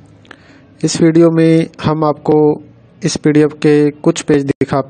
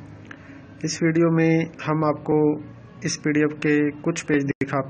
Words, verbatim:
इस वीडियो में हम आपको इस पीडीएफ के कुछ पेज दिखा